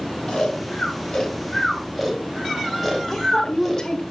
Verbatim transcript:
I thought you would take